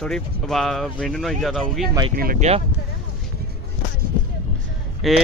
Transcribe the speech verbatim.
थोड़ी wind noise ज़्यादा होगी, माइक नहीं लग्या।